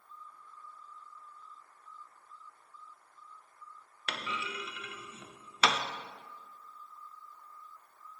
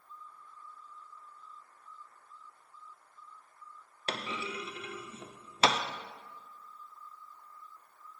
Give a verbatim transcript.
(no speech)